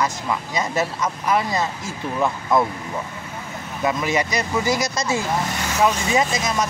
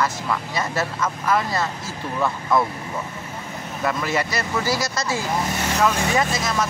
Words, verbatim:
asma'nya dan af'alnya, itulah Allah. Dan melihatnya perlu diingat tadi, kalau dilihat dengan mata